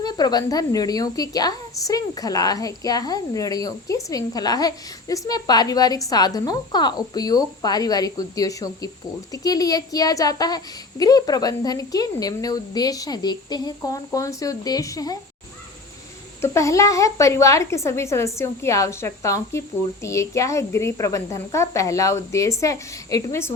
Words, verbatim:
प्रबंधन निर्णयों की क्या है, श्रृंखला है। क्या है, निर्णयों की श्रृंखला है। इसमें पारिवारिक साधनों का उपयोग पारिवारिक उद्देश्यों की पूर्ति के लिए किया जाता है। गृह प्रबंधन के निम्न उद्देश्य हैं, देखते हैं कौन कौन से उद्देश्य हैं। तो पहला है परिवार के सभी सदस्यों की आवश्यकताओं की पूर्ति। ये क्या है, गृह प्रबंधन का पहला उद्देश्य है। It means